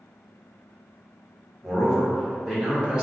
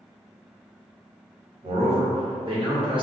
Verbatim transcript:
Moreover, they now press